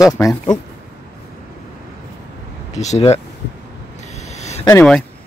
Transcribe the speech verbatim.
stuff, man. Oh, did you see that? Anyway,